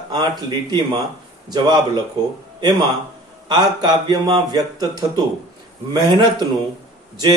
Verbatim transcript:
આઠ લીટીમાં જવાબ લખો. એમાં આ કાવ્યમાં વ્યક્ત થતું મહેનતનું જે